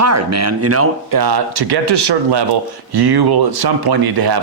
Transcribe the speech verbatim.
hard, man, you know, uh, to get to a certain level, you will at some point need to have